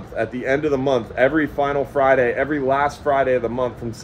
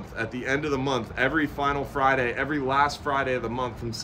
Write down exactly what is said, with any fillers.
At the end of the month, every final Friday, every last Friday of the month from